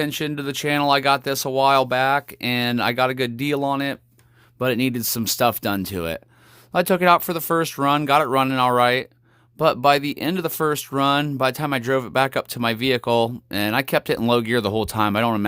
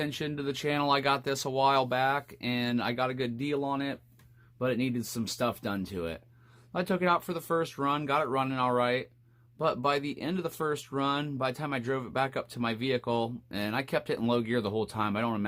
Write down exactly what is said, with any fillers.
attention to the channel. I got this a while back, and I got a good deal on it, but it needed some stuff done to it. I took it out for the first run, got it running all right, but by the end of the first run, by the time I drove it back up to my vehicle, and I kept it in low gear the whole time, I don't